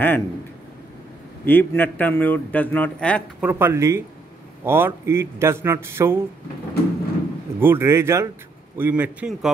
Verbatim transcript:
And if nectar mute does not act properly or it does not show good result, we may think of